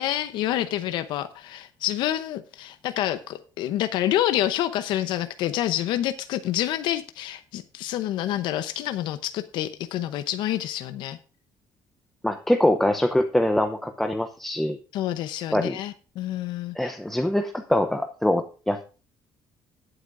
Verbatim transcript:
え、言われてみれば。自分、なんか、こだから料理を評価するんじゃなくて、じゃあ自分で作っ、自分で、じその、ななんだろう、好きなものを作っていくのが一番いいですよね。まあ結構外食って値段もかかりますし、そうですよやっぱり、ね。うん。え、自分で作った方が、すごい安